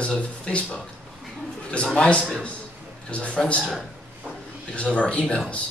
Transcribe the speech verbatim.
Because of Facebook, because of MySpace, because of Friendster, because of our emails.